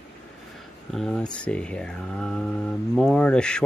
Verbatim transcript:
Uh, let's see here. Uh, more to short.